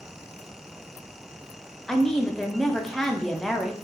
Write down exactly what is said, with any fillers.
I mean that there never can be a merit.